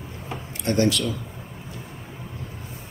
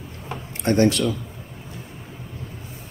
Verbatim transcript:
I think so.